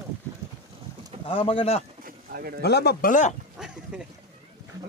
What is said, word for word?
હા મગના ભલે ભલે